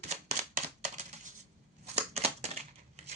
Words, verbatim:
(no speech)